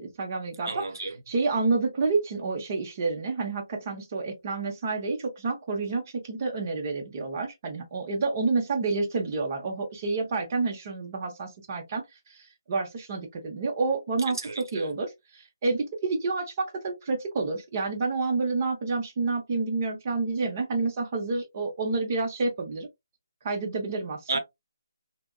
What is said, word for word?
Instagram galiba. Anladım. Şeyi anladıkları için o şey işlerini, hani, hakikaten, işte, o eklem vs.yi çok güzel koruyacak şekilde öneri verebiliyorlar. Hani, o ya da onu mesela belirtebiliyorlar. O ho şeyi yaparken, hani, şuranızda hassasiyet varken varsa şuna dikkat edin diye. O bana aslında çok iyi Kesinlikle. olur. Eee, bir de bir video açmak da tabii pratik olur. Yani ben o an böyle ne yapacağım, şimdi ne yapayım bilmiyorum falan diyeceğime, hani, mesela hazır o onları biraz şey yapabilirim, kaydedebilirim aslında.